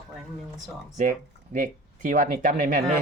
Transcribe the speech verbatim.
ขวดหนึ่งสองเด็กเด็กที่วัดนี่จำในแม่นเลย